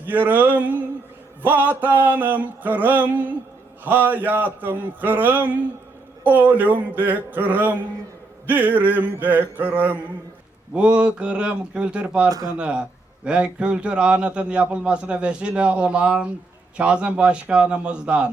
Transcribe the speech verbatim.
Yerim, vatanım Kırım, hayatım Kırım, ölüm de Kırım, dirim de Kırım. Bu Kırım Kültür Parkı'nı ve kültür anıtının yapılmasına vesile olan Kazım Başkanımızdan